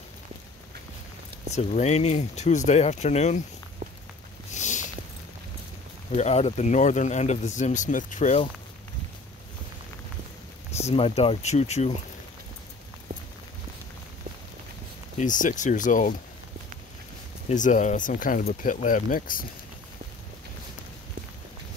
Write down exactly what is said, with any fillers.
It's a rainy Tuesday afternoon. We're out at the northern end of the Zim Smith Trail. This is my dog Choo Choo. He's six years old. He's uh, some kind of a pit lab mix.